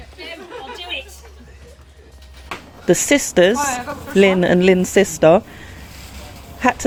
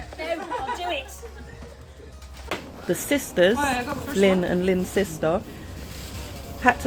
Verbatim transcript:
No, I'll do it. The sisters, Lynn and Lynn's sister, had to